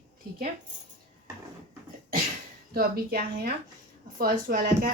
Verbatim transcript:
ठीक है। तो अभी क्या है यहाँ फर्स्ट वाला क्या